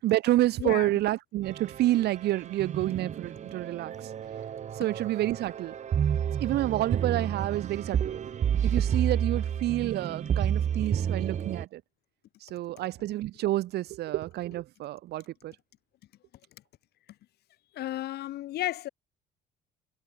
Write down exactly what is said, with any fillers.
Bedroom is for Yeah. relaxing. It should feel like you're you're going there for to relax. So it should be very subtle. Even my wallpaper I have is very subtle. If you see that, you would feel uh, kind of peace while looking at it. So I specifically chose this uh, kind of uh, wallpaper. Um, yes,